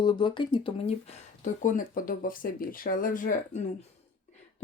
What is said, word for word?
були блакитні, то мені той коник подобався більше. Але вже, ну,